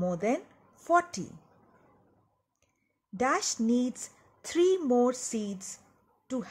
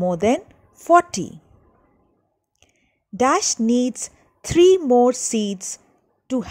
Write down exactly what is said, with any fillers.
more than forty. Dash needs three more seeds